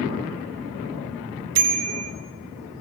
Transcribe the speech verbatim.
(no speech)